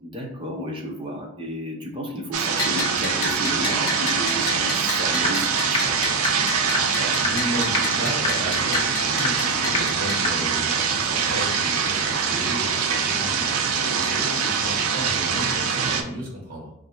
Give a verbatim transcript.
D'accord, oui, je vois et tu penses qu'il faut forcément cadencer ou ralentir pour que ça s'harmonise? Alors minimum de classe à la fois du style et même, heu, du chantage ou du chant et heu, est-ce que tu penses pas que l'impression de mieux se comprendre?